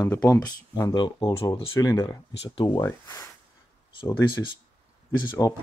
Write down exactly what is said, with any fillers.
and the pumps and the, also the cylinder is a two-way. So this is this is open.